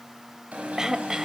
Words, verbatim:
(no speech)